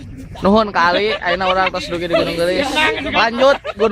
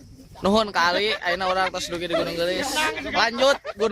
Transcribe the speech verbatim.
Nuhun kali ayeuna urang tos dugi di Gunung Geulis. Lanjut.